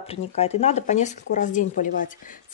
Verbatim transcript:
проникает. И надо по нескольку раз в день поливать.